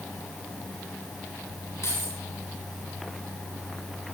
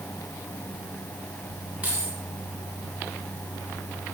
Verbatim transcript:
(no speech)